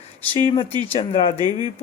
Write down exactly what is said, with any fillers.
Shrimati Chandra Devi